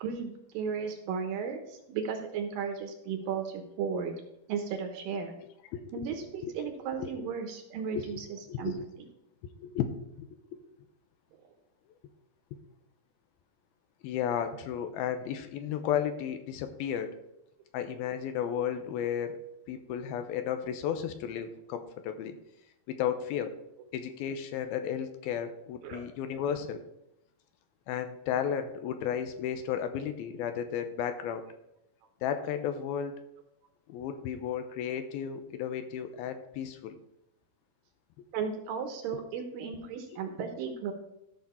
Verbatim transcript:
Greed carries barriers because it encourages people to hoard instead of share. And this makes inequality worse and reduces empathy. Yeah, true. And if inequality disappeared, I imagine a world where people have enough resources to live comfortably without fear. Education and healthcare would be universal, and talent would rise based on ability rather than background. That kind of world would be more creative, innovative, and peaceful. And also, if we increase empathy